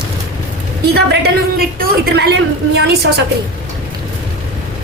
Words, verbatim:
ಈಗ ಬ್ರೆಡ್ ಅನ್ನು ಹಿಂಗಿಟ್ಟು ಇದ್ರ ಮೇಲೆ ಮಿಯೋನೀಸ್ ಸಾಸ್ ಹಾಕ್ರಿ.